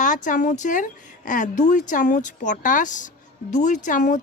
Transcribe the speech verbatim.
চা চামচের দুই চামচ পটাশ, দুই চামচ